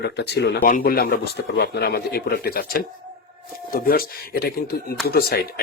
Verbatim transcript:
প্রোডাক্টটা ছিল না। ওয়ান বললে আমরা বুঝতে পারবো আপনারা আমাদের এই প্রোডাক্টে যাচ্ছেন। তো ভিউয়ার্স এটা কিন্তু দুটো সাইড,